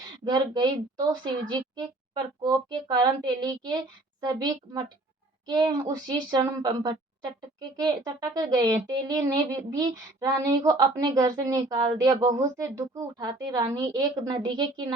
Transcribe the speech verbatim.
घर गई तो शिवजी के प्रकोप के कारण तेली के सभी मटके उसी क्षण चटके चटक गए। तेली ने भी, भी रानी को अपने घर से निकाल दिया। बहुत से दुख उठाती रानी एक नदी के किनारे